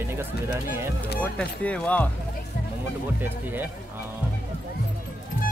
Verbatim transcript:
लेने का सुविधा नहीं है। तो बहुत टेस्टी है। वाह, मोमो तो बहुत टेस्टी है।